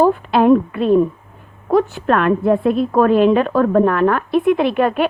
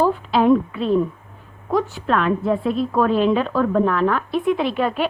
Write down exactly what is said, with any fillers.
Soft and green. कुछ plant जैसे कि कोरिएंडर और बनाना इसी तरीके के